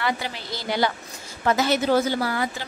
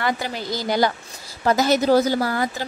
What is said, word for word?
మాత్రమే ఈ నెల పదహైదు రోజులు మాత్రమే